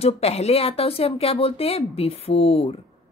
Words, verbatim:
जो पहले आता है उसे हम क्या बोलते हैं? बिफोर।